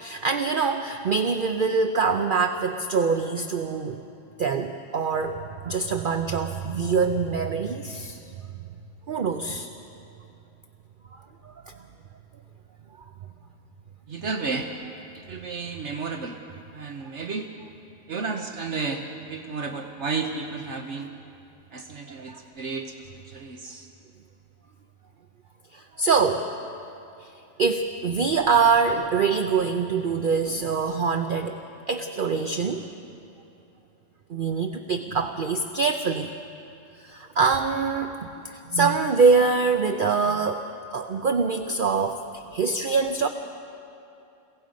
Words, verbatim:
And you know, maybe we will come back with stories to tell, or just a bunch of weird memories. Who knows? Either way, it will be memorable and maybe you will understand a bit more about why people have been fascinated with spirits for centuries. So, if we are really going to do this uh, haunted exploration, we need to pick a place carefully. Um, Somewhere with a, a good mix of history and story.